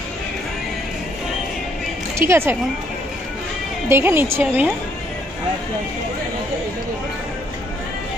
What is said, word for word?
ঠিক আছে, এখন দেখে নিচ্ছি আমি। হ্যাঁ